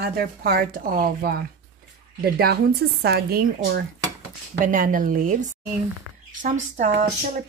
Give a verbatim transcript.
other part of uh, the dahon sa saging or banana leaves. Some stuff,